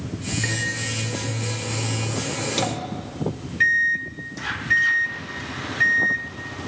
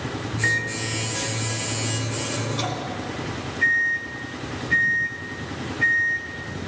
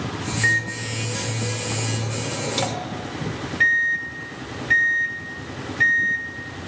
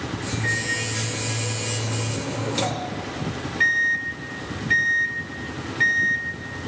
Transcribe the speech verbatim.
(no speech)